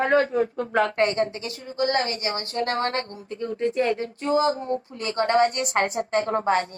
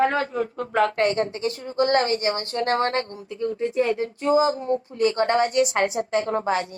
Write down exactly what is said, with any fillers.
Hello টোটকুট ব্লগটা এখান থেকে শুরু করলাম। এই যেমন সোনা মানা ঘুম থেকে উঠেছে, একদম চোখ মুখ ফুলিয়ে। কটা বাজে? সাড়ে সাতটা এখনো বাজে।